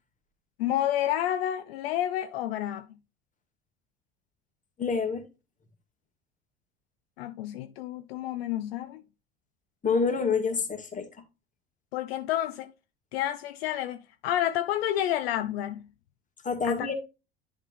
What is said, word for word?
Moderada, leve o grave. Leve. Ah, pues sí, tú, tú más o menos sabes. Más o menos no, yo sé, freca. Porque entonces tiene asfixia leve. Ahora, ¿hasta cuándo llega el Apgar? Hasta, Hasta... aquí.